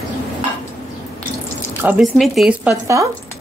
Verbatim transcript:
अब इसमें तेज पत्ता